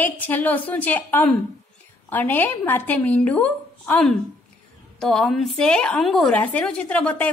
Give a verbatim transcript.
એક છેલ્લો શું છે અમ અને માથે મીંડું અમ તો અમ સે અંગૂર આ શેનું ચિત્ર બતાવ્યું